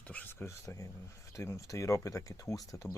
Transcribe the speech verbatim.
To wszystko jest takie, w, tym, w tej ropie takie tłuste, to